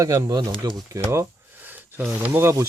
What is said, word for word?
한번 넘겨볼게요. 자, 넘어가 보시면